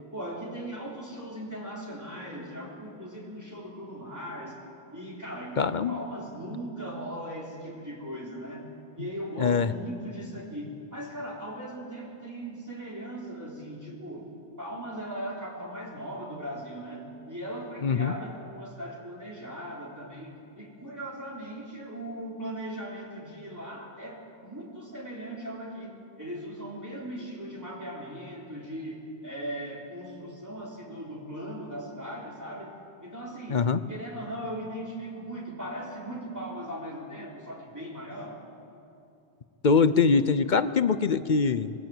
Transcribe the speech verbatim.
Pô, aqui tem altos shows internacionais, já fui inclusive no show do Bruno Mars. E, cara, em Caramba. Palmas nunca rola esse tipo de coisa, né? E aí eu gosto É, muito disso aqui. Mas, cara, ao mesmo tempo tem semelhanças, assim, tipo, Palmas ela é a capital mais nova do Brasil, né? E ela foi uhum, criada como uma cidade planejada também. E, curiosamente, o planejamento de lá é muito semelhante ao daqui. Eles usam o mesmo estilo de mapeamento, de é, construção assim do, do plano da cidade, sabe? Então, assim, aham. querendo ou não, eu me identifico muito. Parece muito Palmas ao mesmo tempo, só que bem maior. Tô, entendi, entendi. Cara, que bom que, que